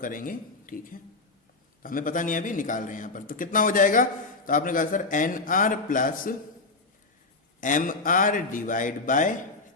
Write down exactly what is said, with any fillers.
करेंगे, ठीक है। तो हमें पता नहीं है, अभी निकाल रहे हैं यहाँ पर। तो कितना हो जाएगा, तो आपने कहा sir N R plus M R divide by